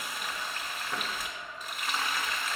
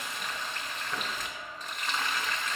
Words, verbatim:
(no speech)